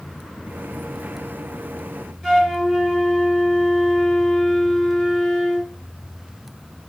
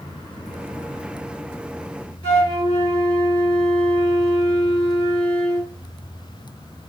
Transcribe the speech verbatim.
(no speech)